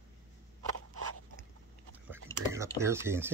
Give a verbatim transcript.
If I can bring it up there so you can see.